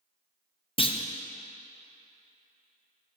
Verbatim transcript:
(no speech)